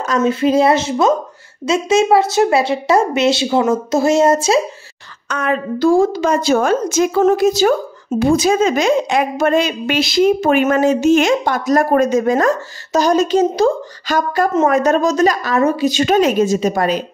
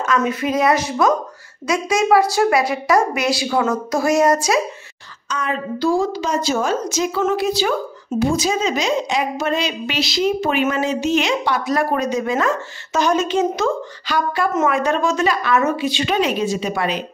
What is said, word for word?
আমি ফিরে আসব। দেখতেই পাচ্ছ ব্যাটারটা বেশ ঘনত্ব হয়ে আছে। আর দুধ বা জল যে কোনো কিছু বুঝে দেবে, একবারে বেশি পরিমাণে দিয়ে পাতলা করে দেবে না, তাহলে কিন্তু হাফ কাপ ময়দার বদলে আরও কিছুটা লেগে যেতে পারে।